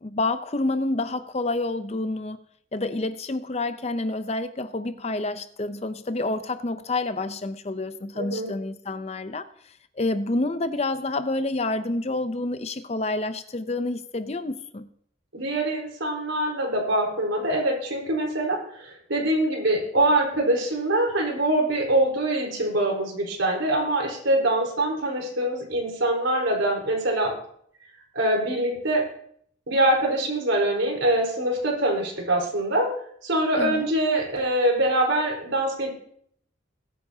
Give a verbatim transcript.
bağ kurmanın daha kolay olduğunu ya da iletişim kurarken, hani, özellikle hobi paylaştığın, sonuçta bir ortak noktayla başlamış oluyorsun Hı hı. tanıştığın insanlarla. Eee, bunun da biraz daha böyle yardımcı olduğunu, işi kolaylaştırdığını hissediyor musun? Diğer insanlarla da bağ kurmada evet, çünkü mesela dediğim gibi o arkadaşımla, hani, bu hobi olduğu için bağımız güçlendi ama, işte, danstan tanıştığımız insanlarla da mesela, eee, birlikte bir arkadaşımız var örneğin, eee, sınıfta tanıştık aslında. Sonra Evet. önce, eee, beraber dans